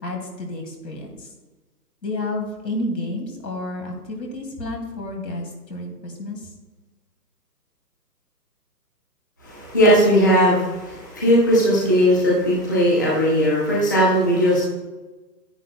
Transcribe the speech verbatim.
adds to the experience. Do you have any games or activities planned for guests during Christmas? Yes, we have few Christmas games that we play every year. For example, we just